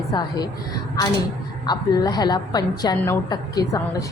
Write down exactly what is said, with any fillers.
आहे आणि आपल्याला ह्याला पंच्याण्णव टक्के चांगलं